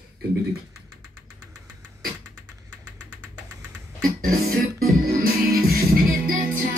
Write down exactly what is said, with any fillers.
Can be declared.